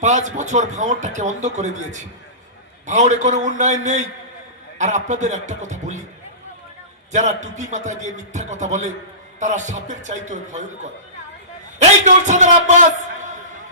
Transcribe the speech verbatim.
পাঁচ বছর ভাঙড়টাকে অন্ধ করে দিয়েছে। ভাঙড়ে কোনো উন্নয়ন নেই। আর আপনাদের একটা কথা বলি, যারা টুপি মাথায় দিয়ে মিথ্যা কথা বলে তারা সাপের চাইতেও ভয়ঙ্কর। এই নওশাদ আব্বাস